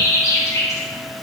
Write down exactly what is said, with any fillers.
(no speech)